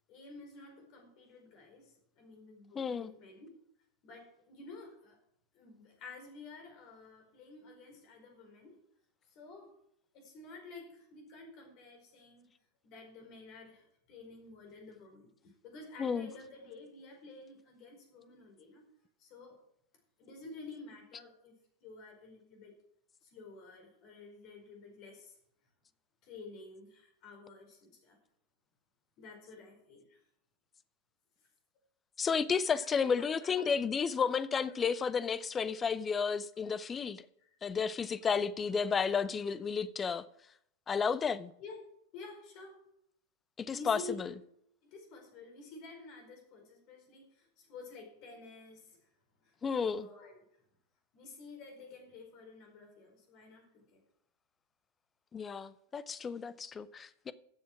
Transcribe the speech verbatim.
aim is not to compete with guys. I mean, with boys, Hmm. with men. But you know, uh, as we are uh, playing against other women, so it's not like we can't compare saying that the men are training more than the women, because at the Hmm. end of the day, we are playing against women only, no? So it doesn't really matter if you are a little bit slower or a little bit less training hours and stuff. That's what I feel. So it is sustainable. Do you think they, these women can play for the next twenty-five years in the field? Uh, their physicality, their biology, will, will it uh, allow them? Yeah, yeah, sure. It is We see possible. it is possible. We see that in other sports, especially sports like tennis, Hmm. football. We see that they can play for a number of years. Why not cricket? Yeah, that's true. That's true. Yeah.